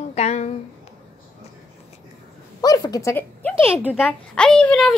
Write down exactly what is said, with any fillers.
Gone. Wait a freaking second. You can't do that. I didn't even have